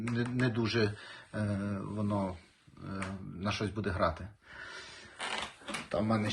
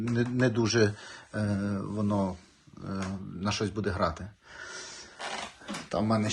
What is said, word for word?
не, не дуже е, воно е, на щось буде грати. Там в мене